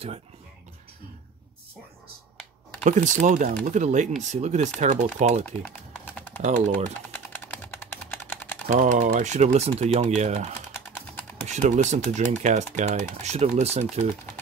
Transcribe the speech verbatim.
Do it. Look at the slowdown. Look at the latency. Look at this terrible quality. Oh, Lord. Oh, I should have listened to Young Yeah. I should have listened to Dreamcast guy. I should have listened to